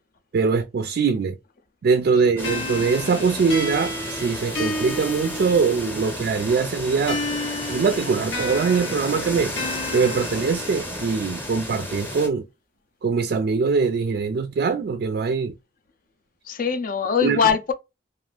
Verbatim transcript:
pero es posible. Dentro de, dentro de esa posibilidad, si se complica mucho, lo que haría sería matricular todas en el programa que me, que me pertenece y compartir con, con mis amigos de, de ingeniería industrial, porque no hay... Sí, no, o igual, pues,